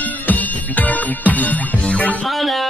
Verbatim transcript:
Father.